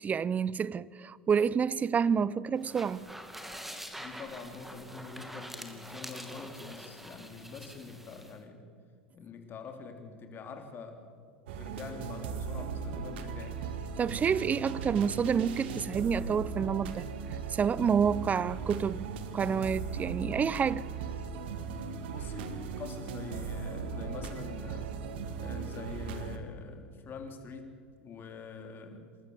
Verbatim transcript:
يعني نسيتها، ولقيت نفسي فاهمة وفاكرة بسرعة. دي طبعًا نقطة مهمة جدًا في الجنرال knowledge إنِّك يعني مش بس إنِّك تع يعني إنِّك تعرفي، لكن تبقي عارفة ترجعي للمعلومة بسرعة وتستخدميها بشكل علمي. طب شايف إيه أكتر مصادر ممكن تساعدني أطور في النمط ده؟ سواء مواقع، كتب، قنوات، يعني أي حاجة. بُصّي، في قصص زي زي مثلًا آآ زي فرام ستريت و